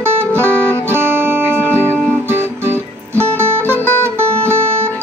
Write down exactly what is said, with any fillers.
(no speech)